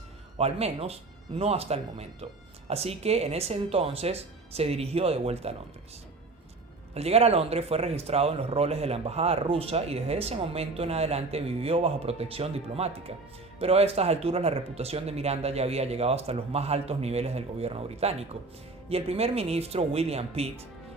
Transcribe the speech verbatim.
o al menos no hasta el momento. Así que en ese entonces se dirigió de vuelta a Londres. Al llegar a Londres fue registrado en los roles de la embajada rusa y desde ese momento en adelante vivió bajo protección diplomática. Pero a estas alturas la reputación de Miranda ya había llegado hasta los más altos niveles del gobierno británico, y el primer ministro William Pitt